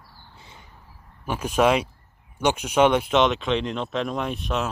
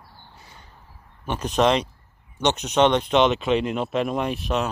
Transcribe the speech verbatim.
Like I say, looks as though they've started cleaning up anyway, so